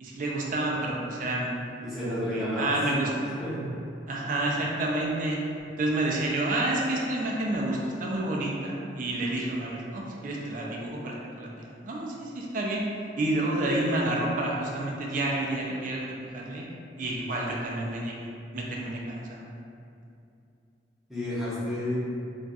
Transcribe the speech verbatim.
Y sí le gustaban, pero, pues, eran Y se los como que: veía "Ah, me más. gus". Ajá, exactamente. Entonces me decía yo: "Ah, es que esta imagen me gustó, está muy bonita". Y le dije una vez: "No, si quieres te la dibujo para que tú la tengas". "No, sí, sí, está bien". Y luego de ahí me agarró para justamente diario, diario, diario dibujarle, y igual yo también me llegué me terminé cansando. ¿Y dejaste